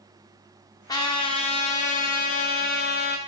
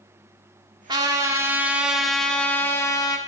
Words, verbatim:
(no speech)